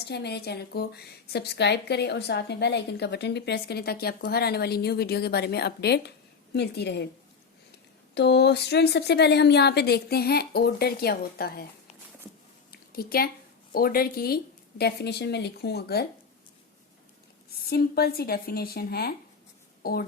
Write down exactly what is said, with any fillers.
है मेरे चैनल को सब्सक्राइब करें और साथ में बेल आइकन का बटन भी प्रेस करें ताकि आपको हर आने वाली न्यू वीडियो के बारे में अपडेट मिलती रहे। तो स्टूडेंट सबसे पहले हम यहाँ पे देखते हैं ऑर्डर क्या होता है। ठीक है, ऑर्डर की डेफिनेशन में लिखूं अगर, सिंपल सी डेफिनेशन है, ऑर्डर